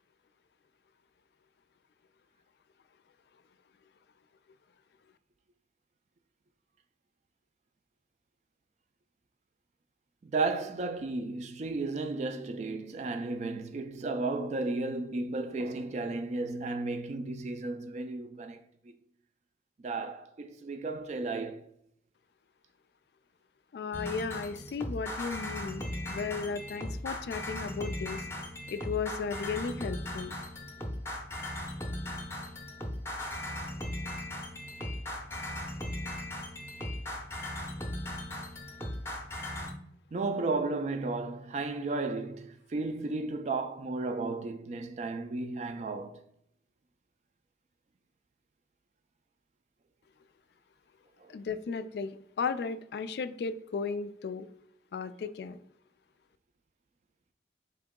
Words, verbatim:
That's the key. History isn't just dates and events, it's about the real people facing challenges and making decisions. When you connect with that, it's becomes alive. Uh, yeah, I see what you mean. Well, uh, thanks for chatting about this. It was uh, really helpful. No problem at all. I enjoyed it. Feel free to talk more about it next time we hang out. Definitely. All right, I should get going though. Uh, take care.